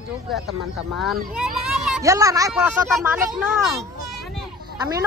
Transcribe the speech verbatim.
juga teman-teman. Yalah naik perosotan Malik no. Amin.